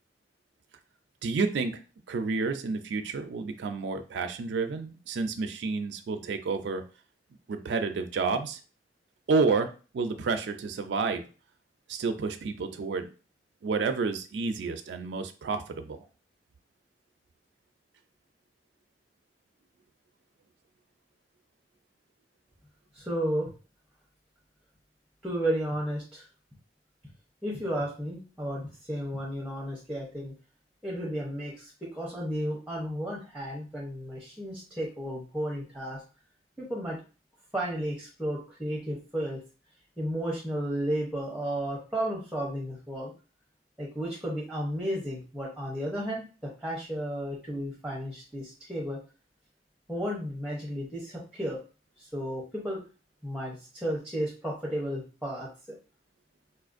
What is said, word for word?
Do you think careers in the future will become more passion driven since machines will take over repetitive jobs? Or will the pressure to survive still push people toward whatever is easiest and most profitable? So, to be very honest, if you ask me about the same one, you know, honestly, I think it will be a mix because on the on one hand, when machines take over boring tasks, people might finally explore creative fields, emotional labor, or problem solving as well, like which could be amazing. But on the other hand, the pressure to be financially stable won't magically disappear. So people might still chase profitable paths